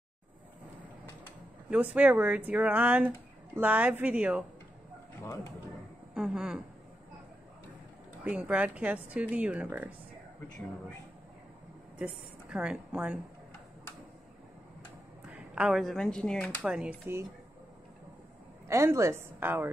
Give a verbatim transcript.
No swear words. You're on live video. Live video? Mm-hmm. Being broadcast to the universe. Which universe? This current one. Hours of engineering fun, you see? Endless hours.